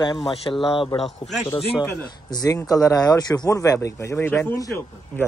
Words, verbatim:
time माशाल्लाह बड़ा खूबसूरत सा जिंक कलर आया और शिफॉन फैब्रिक में जो मेरी बहन